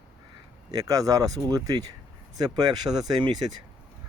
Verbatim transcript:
яка зараз улетить. Це перша за цей місяць